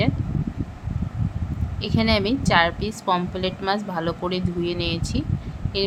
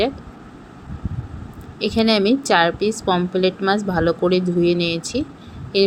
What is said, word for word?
এখানে আমি চার পিস পমফ্রেট মাছ ভালো করে ধুয়ে নিয়েছি।